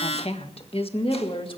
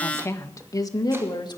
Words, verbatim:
Our cat is Nibblers.